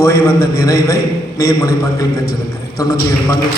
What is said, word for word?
போய் வந்த நிறைவை நீர்மொழி பங்கில் பெற்றிருக்கிறேன். தொண்ணூற்றி ஏழு பங்கு